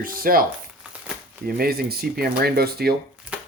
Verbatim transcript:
yourself the amazing C P M Rainbow Steel